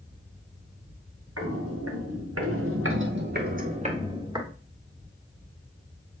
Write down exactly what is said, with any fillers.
(no speech)